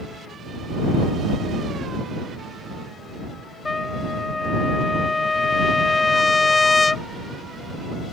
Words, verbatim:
(no speech)